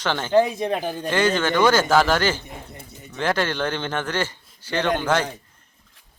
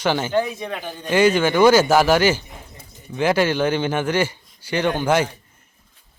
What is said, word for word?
নাই এই যে ব্যাটারি ওরে দাদা রে ব্যাটারি লরি মিনহাজ রে সেরকম ভাই